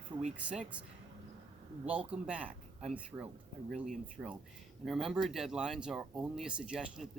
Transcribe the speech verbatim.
for week six. Welcome back. I'm thrilled. I really am thrilled. And remember, deadlines are only a suggestion at this